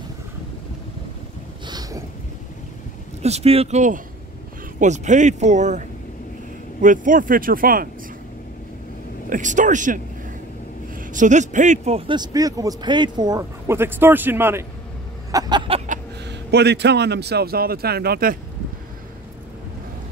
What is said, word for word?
This vehicle was paid for with forfeiture funds. Extortion. So this paid for, this vehicle was paid for with extortion money. Boy, they tell on themselves all the time, don't they?